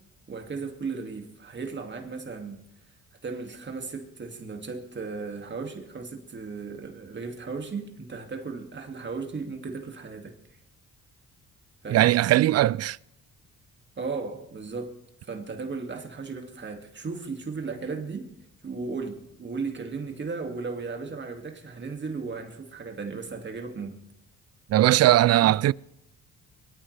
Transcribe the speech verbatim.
وهكذا في كل رغيف هيطلع معاك مثلا، هتعمل خمس ست سندوتشات آه، حواوشي، خمس ست آه، رغيف حواوشي، انت هتاكل احلى حواوشي ممكن تاكله في حياتك. فاهم؟ يعني اخليه مقرمش. اه بالظبط، فانت هتاكل احسن حواوشي جبته في حياتك. شوف شوف الاكلات دي وقول لي، وقول لي كلمني كده، ولو يا باشا ما عجبتكش هننزل وهنشوف حاجة تانية، بس هتعجبك موت. يا باشا انا اعتمد